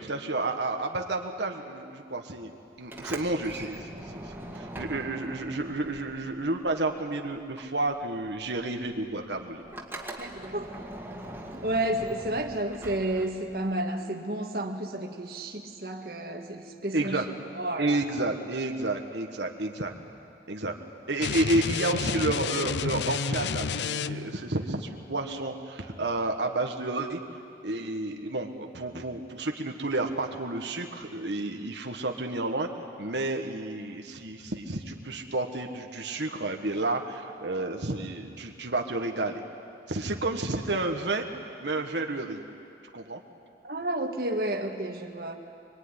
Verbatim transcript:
Bien sûr, à, à, à base d'avocats, je, je crois, c'est mon jeu. Je ne veux pas dire combien de, de fois que j'ai rêvé de guacamole. Ouais, c'est vrai que j'avoue que c'est pas mal. Hein. C'est bon ça, en plus avec les chips là, que c'est spécial. Exact. Oh, exact, exact, exact, exact, exact. Et il y a aussi le orcade là. C'est une boisson euh, à base de riz. Et bon, pour, pour, pour ceux qui ne tolèrent pas trop le sucre, il faut s'en tenir loin. Mais si, si, si tu peux supporter du, du sucre, eh bien là, euh, tu, tu vas te régaler. C'est comme si c'était un vin, mais un vin de riz. Tu comprends? Ah, ok, ouais, ok, je vois.